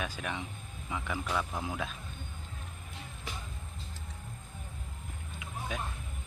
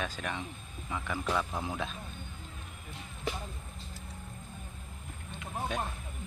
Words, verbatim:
Saya sedang makan kelapa muda. Oke.